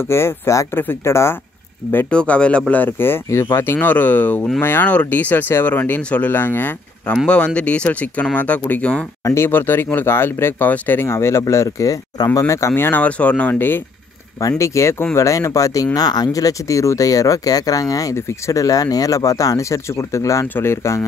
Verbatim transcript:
Okay factory ஃபிட்டடாக பெட்டுக்கு அவைலபிளாக இருக்குது. இது பார்த்திங்கன்னா ஒரு உண்மையான ஒரு டீசல் சேவர் வண்டின்னு சொல்லலாங்க. ரொம்ப வந்து டீசல் சிக்கனமாக தான் குடிக்கும். வண்டியை பொறுத்த வரைக்கும் உங்களுக்கு ஆயில் பிரேக் பவர் ஸ்டேரிங் அவைலபிளாக இருக்குது. ரொம்பவுமே கம்மியான ஹவர்ஸ் ஓடின வண்டி. வண்டி கேட்கும் விலைன்னு பார்த்தீங்கன்னா அஞ்சு லட்சத்தி இருபத்தையாயிரரூவா கேட்குறாங்க. இது ஃபிக்ஸடில் நேரில் பார்த்தா அனுசரித்து கொடுத்துக்கலான்னு சொல்லியிருக்காங்க.